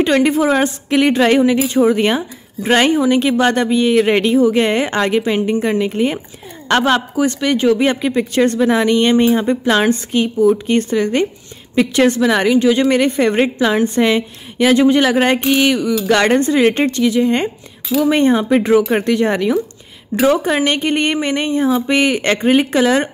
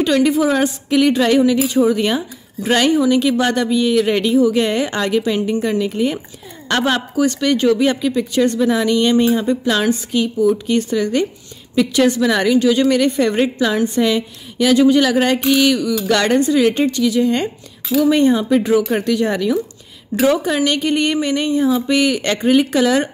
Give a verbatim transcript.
Twenty four hours के लिए dry होने के लिए छोड़ दिया। ड्राई होने के बाद अब ये रेडी हो गया है आगे पेंटिंग करने के लिए। अब आपको इस पर जो भी आपकी पिक्चर्स बनानी है, मैं यहाँ पे प्लांट्स की, पोट की, इस तरह से पिक्चर्स बना रही हूँ। जो जो मेरे फेवरेट प्लांट्स हैं या जो मुझे लग रहा है कि गार्डन से रिलेटेड चीज़ें हैं वो मैं यहाँ पे ड्रॉ करती जा रही हूँ। ड्रॉ करने के लिए मैंने यहाँ पे एक्रिलिक कलर